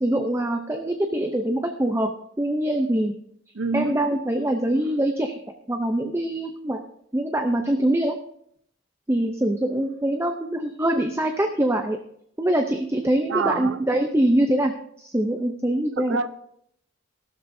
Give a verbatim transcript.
sử dụng, à, các cái thiết bị điện tử đấy một cách phù hợp. Tuy nhiên thì em Ừm. đang thấy là giới giới trẻ hoặc là những cái không phải những cái bạn mà thanh thiếu niên ấy, thì sử dụng thấy nó hơi bị sai cách thì phải. Không biết là chị chị thấy những cái bạn Ờ. đấy thì như thế nào? Sử dụng thấy như thế Thực nào? ra